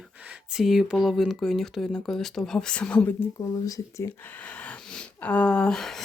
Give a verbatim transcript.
цією половинкою ніхто і не користувався, мабуть, ніколи в житті. А